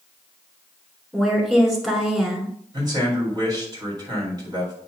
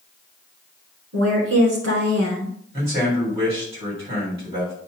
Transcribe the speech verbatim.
Where is Diane? Prince Andrew wished to return to that